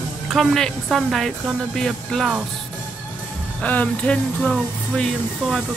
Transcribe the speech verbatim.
come next Sunday, it's going to be a blast. Um, ten, twelve, three and five